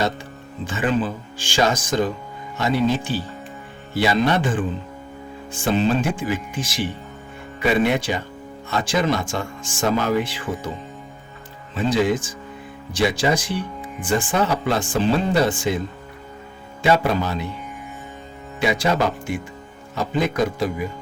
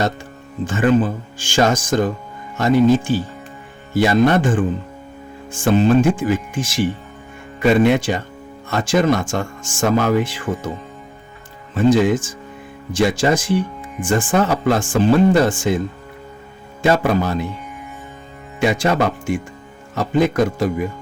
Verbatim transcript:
धर्म, शास्त्र आणि नीती यांना धरून संबंधित व्यक्तीशी करण्याच्या आचरणाचा समावेश होतो. म्हणजेच ज्याच्याशी जसा आपला संबंध असेल त्याप्रमाणे त्याच्या बाबतीत आपले कर्तव्य